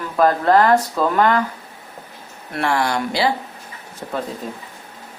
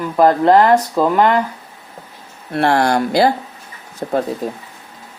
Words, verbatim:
empat belas koma enam ya. Seperti itu.